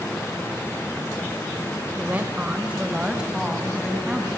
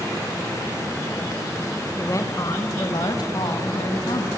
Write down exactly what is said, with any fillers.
He went on to Lord Hall in town.